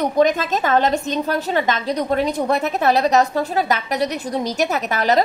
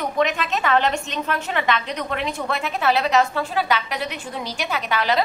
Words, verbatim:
উপরে থাকে তাহলে হবে সিলিং ফাংশন, আর দাগ যদি উপরে নিচে উভয় থাকে তাহলে হবে গাউস ফাংশন, আর দাগটা যদি শুধু নিচে থাকে তাহলে হবে